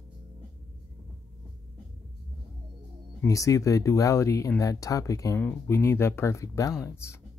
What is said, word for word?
You see the duality in that topic, and we need that perfect balance.